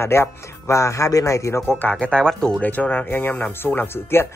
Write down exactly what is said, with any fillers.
là đẹp. Và hai bên này thì nó có cả cái tay bắt tủ để cho anh em làm xô làm sự kiện.